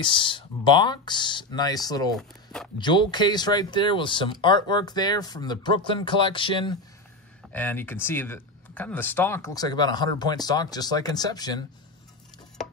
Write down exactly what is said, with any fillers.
Nice box, nice little jewel case right there with some artwork there from the Brooklyn collection. And you can see that kind of the stock looks like about a hundred point stock, just like Inception.